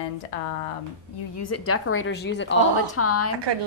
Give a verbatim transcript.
and um, you use it. Decorators use it all oh, the time. I couldn't